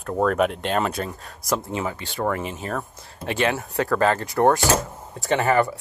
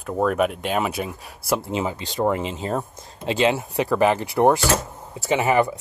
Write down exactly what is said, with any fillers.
to worry about it damaging something you might be storing in here. Again, thicker baggage doors. It's going to have